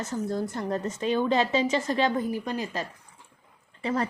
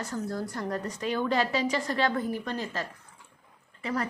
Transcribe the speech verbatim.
समजावून सांगत असते. एवढ्यात त्यांच्या सगळ्या बहिणी पण येतात. तेव्हा